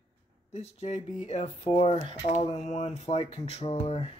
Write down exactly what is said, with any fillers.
This J B F four all-in-one flight controller